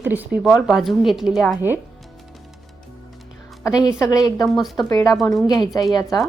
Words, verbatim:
Crispy ball भाजून घेतलेले आहेत. आता हे सगळे एकदम मस्त पेढा बनवून घ्यायचा आहे याचा.